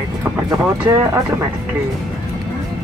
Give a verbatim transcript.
Open the water automatically.